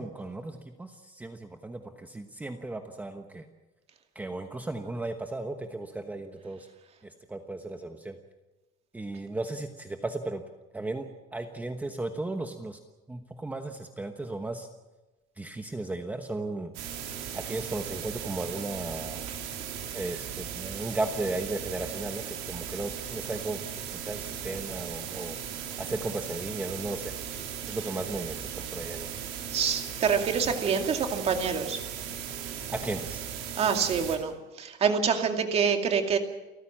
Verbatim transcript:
con otros equipos siempre es importante porque sí, siempre va a pasar algo que, que o incluso a ninguno le haya pasado, que hay que buscarle ahí entre todos este, cuál puede ser la solución. Y no sé si, si te pasa, pero también hay clientes, sobre todo los, los un poco más desesperantes o más difíciles de ayudar, son aquellos con los que encuentro como alguna este, un gap de ahí de generacional, ¿no? Que como que no, no saben cómo utilizar el sistema o, o hacer compras en línea, no, no lo sé. Es lo que más me gusta por allá, ¿no? ¿Te refieres a clientes o a compañeros? A clientes. Ah, sí, bueno. Hay mucha gente que cree que